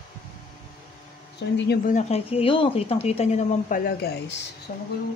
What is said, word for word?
So, hindi nyo ba nakikita? Yun, kitang-kita nyo naman pala, guys. So, magluluto